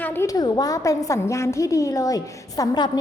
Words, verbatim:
ที่ถือว่าเป็นสัญญาณที่ดีเลยสำหรับใน